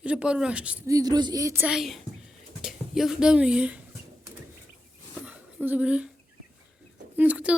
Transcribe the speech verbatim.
вже пару разів. Друзі, і цей. Я вже давно є. Ну, забери. Не скотила.